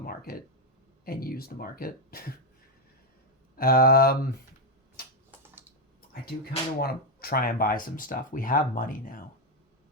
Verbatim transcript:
market and used market. um, I do kind of want to try and buy some stuff. We have money now.